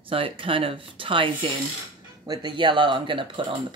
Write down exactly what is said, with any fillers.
So it kind of ties in with the yellow I'm going to put on the